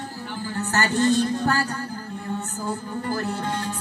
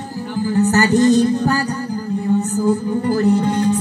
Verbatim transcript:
Sadi pagang yang sopore